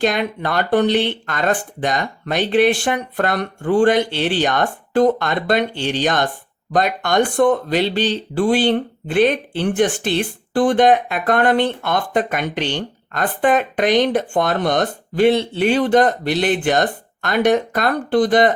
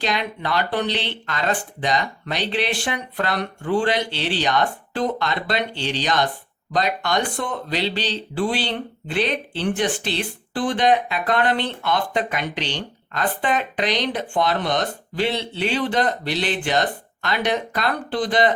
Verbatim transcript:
can not only arrest the migration from rural areas to urban areas, but also will be doing great injustice to the economy of the country, as the trained farmers will leave the villages and come to the